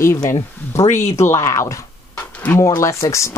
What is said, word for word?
even breathe loud, more or less exposed.